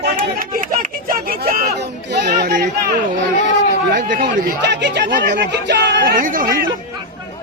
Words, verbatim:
Live দেখাবো নাকি?